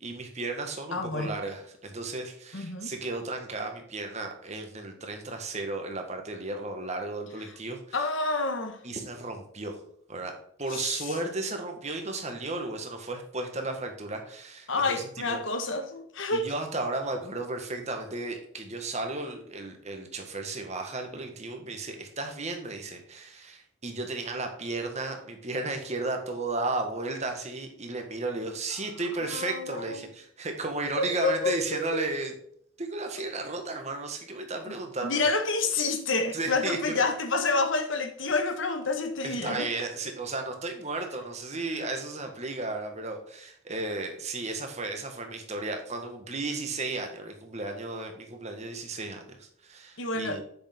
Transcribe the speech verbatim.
y mis piernas son un Ah, poco bueno. largas. Entonces se Ujú. quedó trancada mi pierna en el tren trasero, en la parte del hierro largo del colectivo, Ah, y se rompió, ¿verdad? Por suerte se rompió y no salió el hueso, no fue expuesta la fractura. ay, Entonces, me da tipo, cosas. y yo hasta ahora me acuerdo perfectamente que yo salgo, el, el, el chofer se baja del colectivo y me dice, ¿estás bien? Me dice. Y yo tenía la pierna, mi pierna izquierda todo daba vuelta así, y le miro y le digo, sí, estoy perfecto, le dije. Como irónicamente diciéndole, tengo la pierna rota, hermano, no sé qué me estás preguntando. Mira lo que hiciste. Me Sí, atropellaste, pasé bajo el colectivo y me preguntas si estoy está bien. bien, sí, o sea, no estoy muerto, no sé si a eso se aplica, ¿verdad? Pero eh, sí, esa fue, esa fue mi historia. Cuando cumplí dieciséis años, mi cumpleaños, mi cumpleaños de dieciséis años. Y bueno,